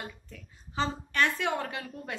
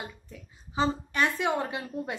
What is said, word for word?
निकालते हैं, हम ऐसे ऑर्गन को